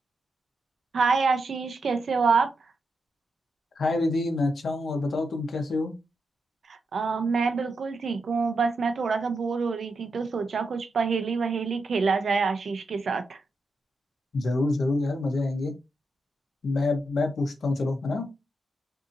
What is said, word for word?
हाय आशीष, कैसे हो आप? हाय विधि, मैं अच्छा हूँ। और बताओ तुम कैसे हो। अ, मैं बिल्कुल ठीक हूँ। बस मैं थोड़ा सा बोर हो रही थी तो सोचा कुछ पहेली वहेली खेला जाए आशीष के साथ। जरूर जरूर यार, मजे आएंगे। मैं मैं पूछता हूँ, चलो, है ना।